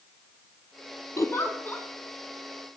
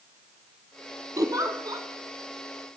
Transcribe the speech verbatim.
(no speech)